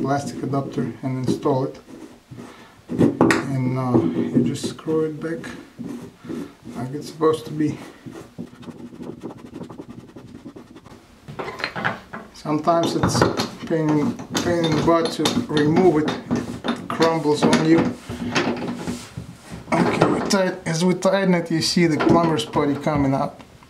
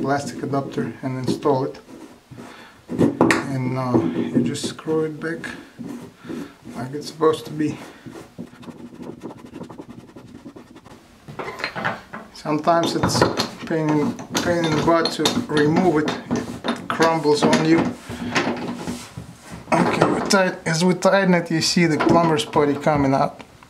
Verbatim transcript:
plastic adapter and install it. And now you just screw it back like it's supposed to be. Sometimes it's pain in, pain in the butt to remove it, it crumbles on you. Okay, we tight, as we tighten it, you see the plumber's putty coming out.